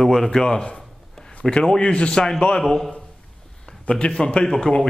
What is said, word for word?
the Word of God. We can all use the same Bible, but different people come up with